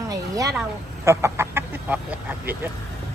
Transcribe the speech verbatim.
nghỉ đâu.